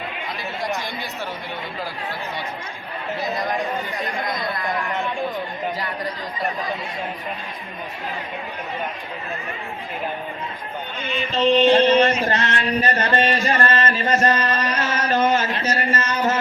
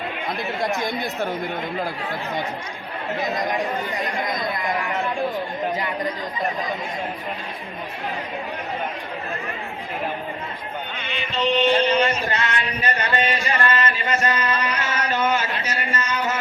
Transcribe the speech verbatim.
అంటే ఇక్కడికి వచ్చి ఏం చేస్తారు మీరు వెళ్ళడానికి ప్రతి సంవత్సరం? జాతర చూస్తారు. తొమ్మిది సంవత్సరాల నుంచి మేము వస్తున్నాం ఇక్కడికి. ఇక్కడ కూడా ఆంధ్రప్రదేశ్లో శ్రీరామనవమి శుభాకాంక్షలు.